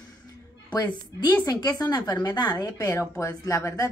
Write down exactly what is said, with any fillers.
pues dicen que es una enfermedad, ¿eh? Pero pues la verdad